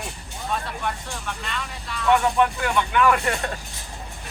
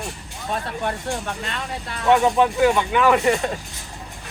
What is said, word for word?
ขอสปอนเซอร์บักน้าวได้จ้าขอสปอนเซอร์บักน้าวเลย